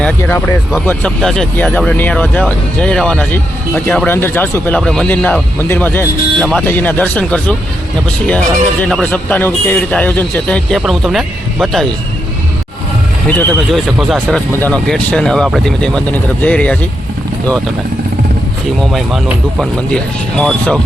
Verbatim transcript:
અત્યારે આપણે ભગવત સપ્તાહ છે ત્યાં જ આપણે નિહાળવા જઈ રહેવાના છીએ. અત્યારે આપણે અંદર જઈશું, પહેલાં આપણે મંદિરના મંદિરમાં જઈને એટલે માતાજીના દર્શન કરશું ને પછી અંદર જઈને આપણે સપ્તાહનું કેવી રીતે આયોજન છે તે પણ હું તમને બતાવીશ. મિત્રો તમે જોઈ શકો છો આ સરસ મજાનો ગેટ છે ને હવે આપણે ધીમે ધીમે મંદિરની તરફ જઈ રહ્યા છીએ. જો તમે શ્રી મોમાઈ માનું ડુપન મંદિર મહોત્સવ